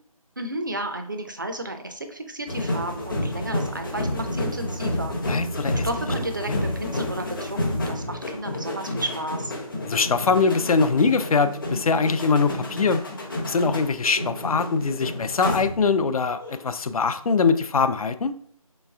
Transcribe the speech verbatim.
Mhm, ja, ein wenig Salz oder Essig fixiert die Farben und längeres Einweichen macht sie intensiver. Salz oder Stoffe Essig? könnt ihr direkt bepinseln oder mit Druck. Das macht Kindern besonders viel Spaß. Also Stoff haben wir bisher noch nie gefärbt, bisher eigentlich immer nur Papier. Gibt es denn auch irgendwelche Stoffarten, die sich besser eignen oder etwas zu beachten, damit die Farben halten?